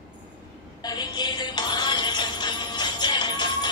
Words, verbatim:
(no speech)